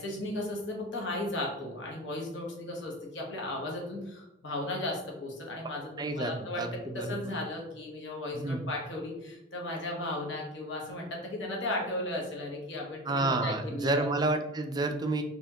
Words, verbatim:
मेसेजनी कसं असतं फक्त हाय जातो आणि व्हॉईस नोट्सनी कसं असतं, की आपल्या आवाजातून भावना जास्त पोहोचतात आणि माझं तर नाही मला जात. तर वाटतं, की अगदी तसंच बरोबर. झालं, की मी जेव्हा व्हॉईस नोट हं. पाठवली, तर माझ्या भावना किंवा असं म्हणतात ना, की त्यांना ते आठवलं असेल, अरे, की आपण ती मजा हां, केली जर आहे. मला वाटतं जर तुम्ही